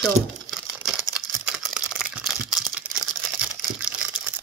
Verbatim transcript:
So